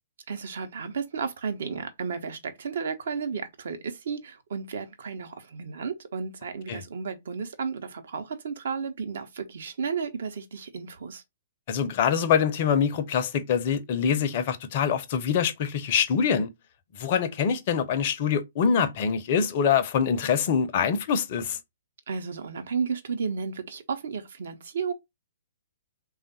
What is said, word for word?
Also schaut da am besten auf drei Dinge. Einmal, wer steckt hinter der Keule, wie aktuell ist sie und werden Quellen auch offen genannt. Und Seiten wie Okay. das Umweltbundesamt oder Verbraucherzentrale bieten da auch wirklich schnelle, übersichtliche Infos. Also gerade so bei dem Thema Mikroplastik, da se lese ich einfach total oft so widersprüchliche Studien. Woran erkenne ich denn, ob eine Studie unabhängig ist oder von Interessen beeinflusst ist? Also so unabhängige Studien nennen wirklich offen ihre Finanzierung